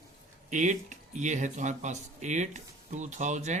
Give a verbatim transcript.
eight, ये है तुम्हारे पास एट टू थाउजेंड